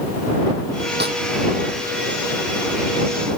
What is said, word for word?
(no speech)